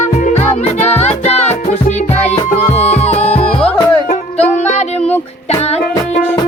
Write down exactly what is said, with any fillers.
আমরা যা খুশি গাইবো তোমার মুখটা